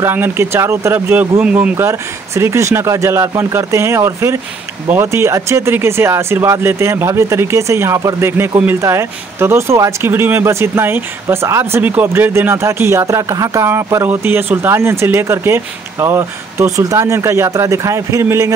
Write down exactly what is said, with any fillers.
प्रांगण के चारों तरफ जो है घूम घूम कर श्री कृष्ण का जलार्पण करते हैं और फिर बहुत ही अच्छे तरीके से आशीर्वाद लेते हैं, भव्य तरीके से यहाँ पर देखने को मिलता है। तो दोस्तों आज की वीडियो में बस इतना ही, बस आप सभी को अपडेट देना था कि यात्रा कहाँ कहाँ पर होती है सुल्तानगंज से लेकर के, और तो सुल्तानगंज का यात्रा दिखाएं। फिर मिलेंगे